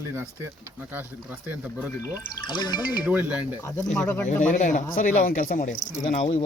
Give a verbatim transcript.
ಅಲ್ಲಿ ರಸ್ತೆ ರಸ್ತೆ ಅಂತ ಬರೋದಿಲ್ವೋ ಅಲ್ಲಿಗಂತ ಹಿಡುವಳಿ ಲ್ಯಾಂಡ್ ಅದನ್ನ ಮಾಡೋಣ ಸರ್. ಇಲ್ಲ ಒಂದು ಕೆಲಸ ಮಾಡಿ, ಈಗ ನಾವು